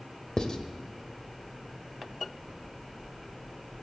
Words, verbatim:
(no speech)